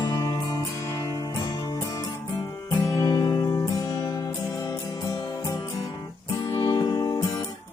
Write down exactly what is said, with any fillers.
(no speech)